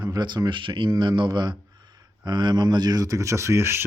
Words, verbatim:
wlecą jeszcze inne, nowe. Mam nadzieję, że do tego czasu jeszcze